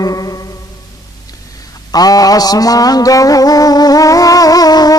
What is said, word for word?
आस मांगो